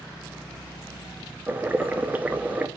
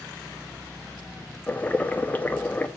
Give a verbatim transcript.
(no speech)